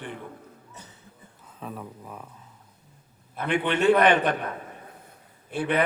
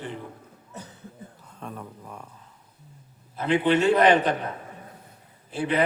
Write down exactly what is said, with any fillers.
আমি কইলেই ভাই না এই